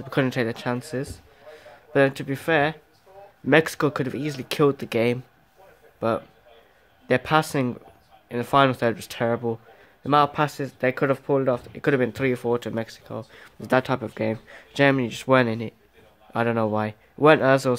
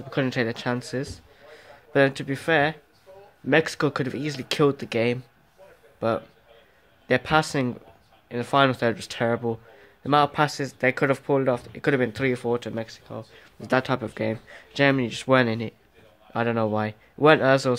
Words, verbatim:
We couldn't take the chances. But then to be fair, Mexico could have easily killed the game. But their passing in the final third was terrible. The amount of passes they could have pulled off, it could have been three or four to Mexico. It was that type of game. Germany just weren't in it. I don't know why. It weren't Ozil